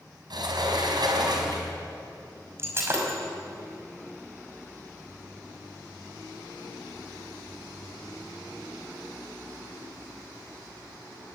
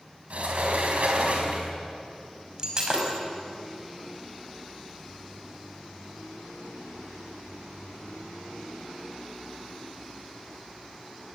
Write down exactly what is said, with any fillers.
(no speech)